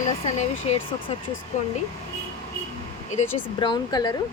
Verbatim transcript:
Colours అనేవి shades ఒకసారి చూసుకోండి. ఇది వచ్చేసి బ్రౌన్ కలరు,